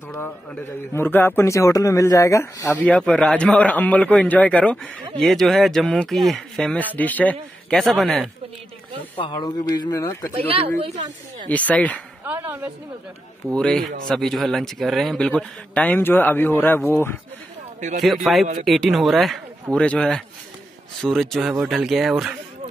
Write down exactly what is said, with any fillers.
थोड़ा अंडे चाहिए। मुर्गा आपको नीचे होटल में मिल जाएगा। अभी आप राजमा और अम्बल को एंजॉय करो। ये जो है जम्मू की फेमस डिश है। कैसा बना है? पहाड़ों के बीच में ना कच्ची रोटी भी। इस साइड पूरे सभी जो है लंच कर रहे हैं। बिल्कुल टाइम जो है अभी हो रहा है वो फाइव एटीन हो रहा है। पूरे जो है सूरज जो है वो ढल गया है और